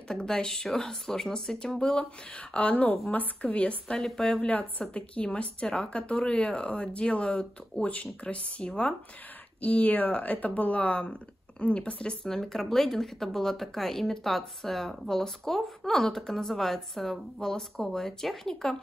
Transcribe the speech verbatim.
Тогда еще сложно с этим было. Но в Москве стали появляться такие мастера, которые делают очень красиво. И это была непосредственно микроблейдинг, это была такая имитация волосков. Ну, она так и называется, волосковая техника.